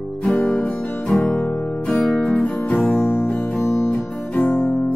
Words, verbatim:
(no speech)